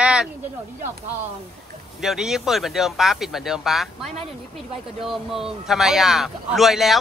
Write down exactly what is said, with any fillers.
จะโดดที่ดอกทองเดี๋ยวนี้ยิ่งเปิดเหมือนเดิมป้าปิดเหมือนเดิมป้าไม่ไม่เดี๋ยวนี้ปิดไวกว่าเดิมมึงทำไมอ่ะรวยแล้ว